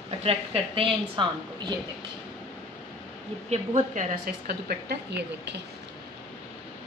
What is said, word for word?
Attract करते हैं इंसान को। ये देखें, ये, ये बहुत प्यारा सा इसका दुपट्टा, ये देखें।